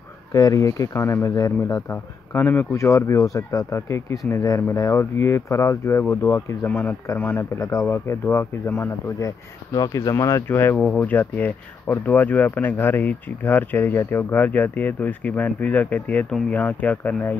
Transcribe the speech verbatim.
कह रही है कि खाने में जहर मिला था। खाने में कुछ और भी हो सकता था कि किसने जहर मिलाया। और ये फराज जो है वो दुआ की ज़मानत करवाने पे लगा हुआ कि दुआ की ज़मानत हो जाए। दुआ की ज़मानत जो है वो हो जाती है और दुआ जो है अपने घर ही घर चली जाती है। और घर जाती है तो इसकी बहन फिज़ा कहती है तुम यहाँ क्या करना है,